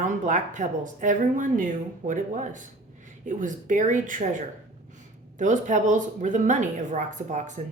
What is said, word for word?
black pebbles. Everyone knew what it was. It was buried treasure. Those pebbles were the money of Roxaboxen.